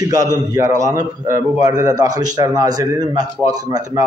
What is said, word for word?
İki qadın yaralanıb. Bu barədə də Daxili İşlər Nazirliyinin mətbuat xidməti məlumat